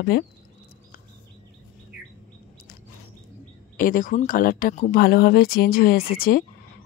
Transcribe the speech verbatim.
হবে। এই দেখুন কালারটা খুব ভালোভাবে চেঞ্জ হয়ে এসেছে।